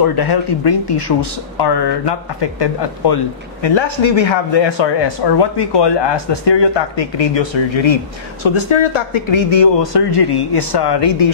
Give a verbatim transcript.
or the healthy brain tissues are not affected at all. And lastly, we have the S R S, or what we call as the stereotactic radiosurgery. So the stereotactic radiosurgery is a radiation